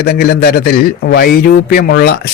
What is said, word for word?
ഏതെങ്കിലും തരത്തിൽ വൈരൂപ്യമുള്ള